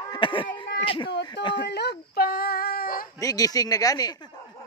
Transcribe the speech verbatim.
Ay, natutulog pa. Di, gising na gani.